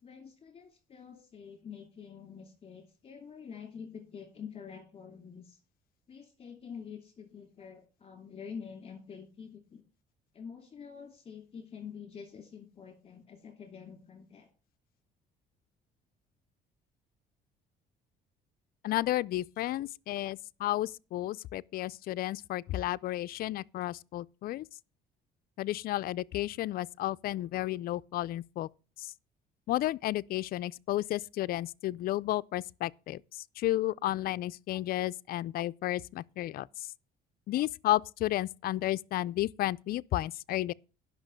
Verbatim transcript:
When students feel safe making mistakes, they're more likely to take intellectual risks. Risk taking leads to deeper um, learning and creativity. Emotional safety can be just as important as academic content. Another difference is how schools prepare students for collaboration across cultures. Traditional education was often very local in focus. Modern education exposes students to global perspectives through online exchanges and diverse materials. This helps students understand different viewpoints early.